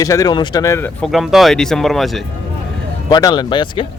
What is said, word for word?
শাদীর অনুষ্ঠানের প্রোগ্রাম তো এই ডিসেম্বর মাসে। কয়টা আনলেন ভাই আজকে?